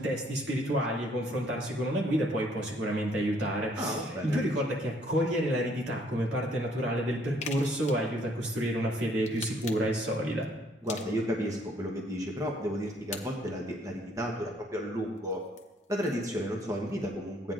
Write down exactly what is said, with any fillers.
testi spirituali e confrontarsi con una guida poi può sicuramente aiutare. Ah, in più ricorda che accogliere l'aridità come parte naturale del percorso aiuta a costruire una fede più sicura e solida. Guarda, io capisco quello che dici, però devo dirti che a volte l'aridità dura proprio a lungo. La tradizione, non so, invita comunque